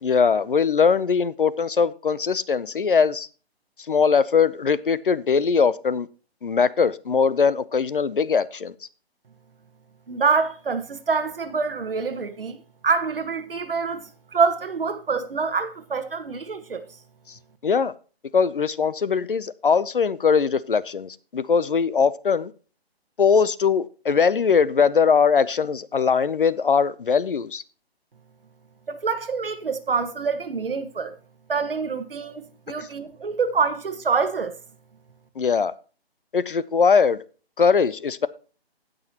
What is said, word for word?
Yeah, we learn the importance of consistency as small effort repeated daily often matters more than occasional big actions. That consistency builds reliability, and reliability builds trust in both personal and professional relationships. Yeah, because responsibilities also encourage reflections because we often pause to evaluate whether our actions align with our values. Reflection makes responsibility meaningful, turning routines, duties into conscious choices. Yeah, it required courage, especially